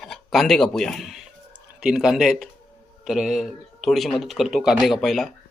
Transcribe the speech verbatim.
कांदे कापूया. तीन कांदे आहेत तर थोडीशी मदत करतो कांदे कापायला.